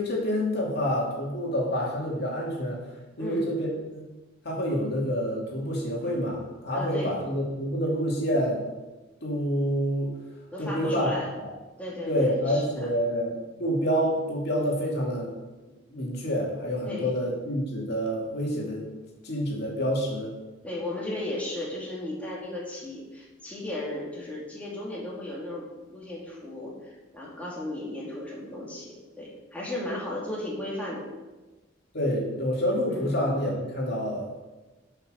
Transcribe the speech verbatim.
这边的话，徒步的话相对比较安全，因为这嗯边它会有那个徒步协会嘛，它啊，对，会把这个徒步的路线都都发布都规出来，划好。对对对，对，而是的，且路标都标的非常的明确，还有很多对。的禁止的危险的禁止的标识。对，我们这边也是，就是你在那个起起点，就是起点终点都会有那种路线图，然后告诉你沿途有什么东西。对，还是蛮好的，做挺规范的。对，有时候路途上你也会看到